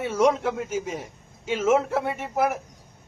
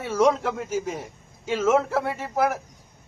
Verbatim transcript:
loan committee બે એ loan committee પણ